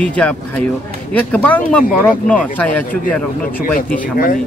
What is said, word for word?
Hijab kayo, ya kebang memborok no saya juga rok no coba itu sama ni.